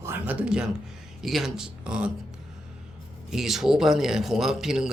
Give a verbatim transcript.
얼마든지 한 이게 한 어 이 소반에 홍합 피는